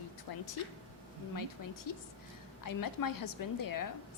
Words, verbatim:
twenty, in my twenties. I met my husband there,